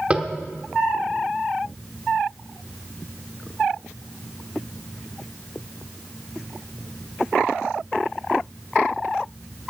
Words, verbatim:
(no speech)